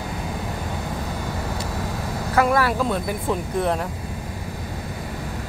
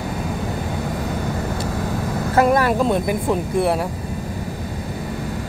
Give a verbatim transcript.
ข้างล่างก็เหมือนเป็นฝุ่นเกลือนะ